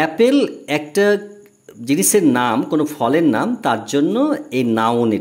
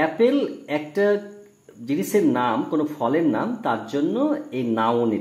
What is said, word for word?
Apple একটা জিনিসের নাম, কোনো ফলের নাম, তার জন্য এই নাউন